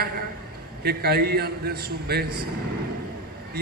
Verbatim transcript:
que caían de su mesa.